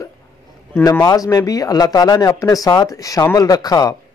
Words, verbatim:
नमाज में भी अल्लाह ताला ने अपने साथ शामिल रखा।